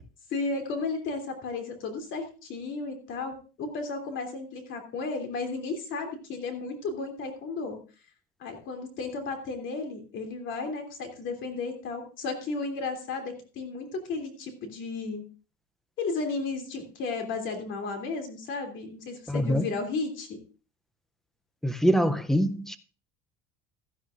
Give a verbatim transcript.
Sim, aí como ele tem essa aparência todo certinho e tal, o pessoal começa a implicar com ele, mas ninguém sabe que ele é muito bom em taekwondo. Aí quando tentam bater nele, ele vai, né, consegue se defender e tal. Só que o engraçado é que tem muito aquele tipo de... Aqueles animes de- que é baseado em manhwa mesmo, sabe? Não sei se você viu Uhum. Viral Hit. Viral hit?